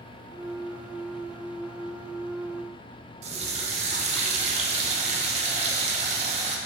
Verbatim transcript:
(no speech)